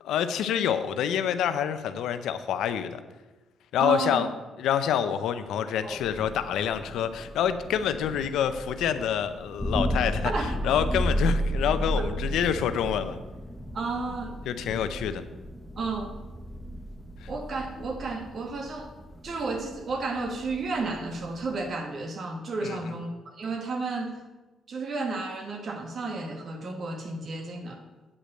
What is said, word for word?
呃，其实有的，因为那儿还是很多人讲华语的。然后哦，像，然后像我和我女朋友之前去的时候打了一辆车，然后根本就是一个福建的老太太，然后根本就，然后跟我们直接就说中文了，啊，就挺有趣的。嗯，我感我感我好像就是我记我感觉我去越南的时候，特别感觉像就是像嗯，中国，因为他们就是越南人的长相也和中国挺接近的。